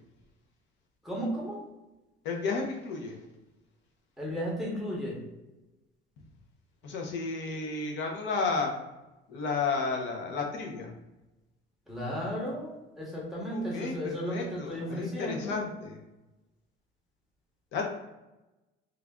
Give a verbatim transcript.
¿Cómo, cómo? El viaje me incluye. El viaje te incluye. O sea, si gano la, la, la, la trivia. Claro, exactamente, Ok, eso, es eso es lo que te perfecto. estoy Es ofreciendo. interesante. Ah,